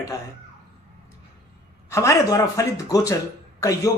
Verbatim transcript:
बैठा है। हमारे द्वारा फलित गोचर का योग